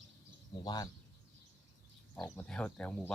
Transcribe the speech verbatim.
หมู่บ้านออกมาแถวแถวหมู่บ้าน